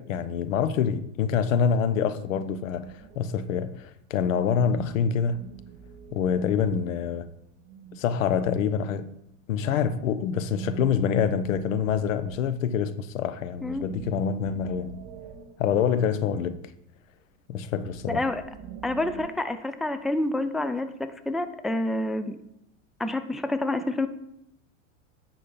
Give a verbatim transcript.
يعني ما اعرفش ليه، يمكن عشان انا عندي اخ برضه فاثر فيا. كان عباره عن اخين كده، وتقريبا آه، سحرة تقريبا أو حاجة- مش عارف، و- بس مش شكلهم مش بني ادم كده، كان لونهم ازرق، مش قادر افتكر اسمه الصراحه، يعني مش مم. بديكي معلومات مهمه قوي يعني. هبقى ادور لك على اسمه اقول لك. مش فاكره لا، الصراحه. انا انا برضه اتفرجت ع- اتفرجت على فيلم برضه على نتفليكس كده. آه، انا مش عارفه، مش فاكره طبعا اسم الفيلم.